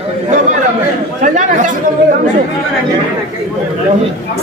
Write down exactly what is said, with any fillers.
Saya jangan langsung.